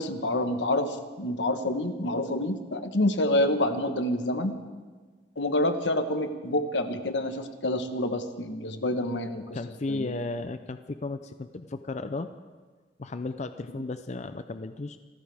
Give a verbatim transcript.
متعارف متعارفه بيه معروفه بيه، فاكيد مش هيغيروه بعد مده من الزمن. وما جربتش اقرا كوميك بوك قبل كده، انا شفت كذا صوره بس لسبايدر مان كان في كان في كوميكس كنت بفكر اقراه وحملته على التليفون بس ما كملتوش.